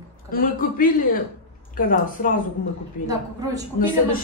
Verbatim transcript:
Мы купили, когда сразу мы купили. Да, короче, купили.